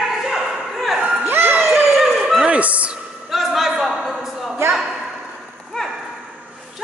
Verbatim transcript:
Nice.